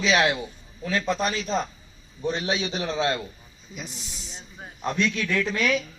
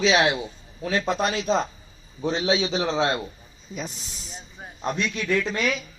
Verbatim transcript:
गया है वो, उन्हें पता नहीं था गोरिल्ला युद्ध लड़ रहा है वो। यस, अभी की डेट में